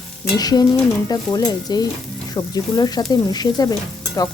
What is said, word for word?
মিশিয়ে নিয়ে নুনটা গলে যেই সবজিগুলোর সাথে মিশে যাবে তখন